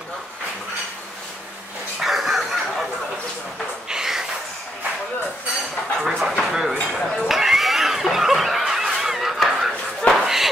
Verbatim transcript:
Very much true, isn't it?